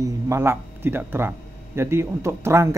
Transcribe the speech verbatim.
malam, tidak terang. Jadi untuk terang